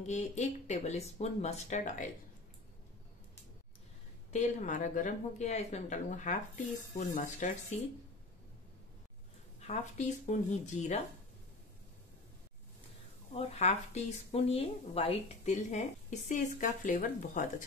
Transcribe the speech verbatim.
एक tablespoon mustard oil. तेल हमारा गर्म हो गया, इसमें मैं डालूंगा half tea spoon mustard seed, half tea spoon ही जीरा और हाफ टी स्पून ये व्हाइट तिल है। इससे इसका फ्लेवर बहुत अच्छा